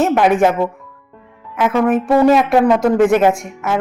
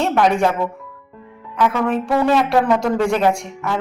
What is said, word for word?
বাড়ি যাব। এখন ওই পৌনে একটার মতন বেজে গেছে আর